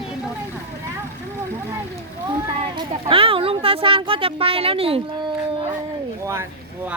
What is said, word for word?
ขึ้นรถค่ะคุณตาก็จะไปอ้าวลุงตาชาญก็จะไปแล้วนี่